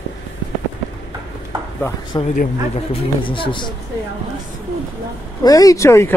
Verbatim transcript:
Da, să vedem noi dacă primează în sus. Păi aici e